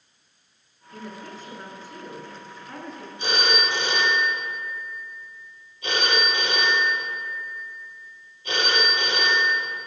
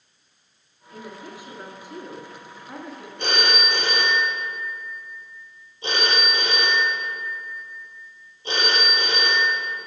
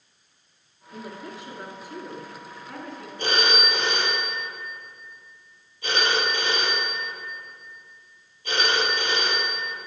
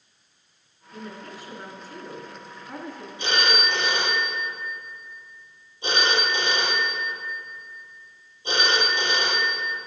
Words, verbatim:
In the picture of two, everything...